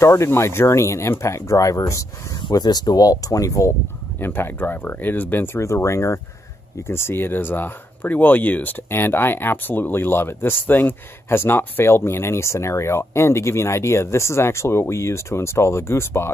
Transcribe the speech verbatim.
started my journey in impact drivers with this DeWalt twenty volt impact driver. It has been through the ringer. You can see it is uh, pretty well used, and I absolutely love it. This thing has not failed me in any scenario. And to give you an idea, this is actually what we use to install the Goosebox